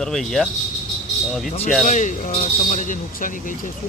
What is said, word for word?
સરવૈયા વિછિયા તમારે જે નુકસાની ગઈ છે શું